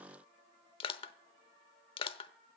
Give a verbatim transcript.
(no speech)